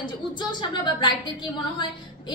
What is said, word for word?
যে উজ্জ্বল শ্যামলা বা ব্রাইটদের কি মনে হয়